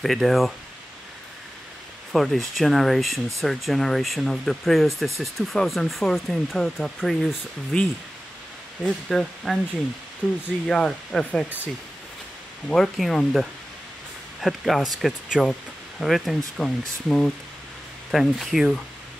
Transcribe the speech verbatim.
video for this generation, third generation of the Prius. This is two thousand fourteen Toyota Prius V with the engine two Z R F X C. Working on the head gasket job. Everything's going smooth. Thank you.